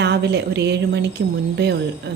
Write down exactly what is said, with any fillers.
രാവിലെ ഒരു ഏഴ് മണിക്ക് മുൻപേ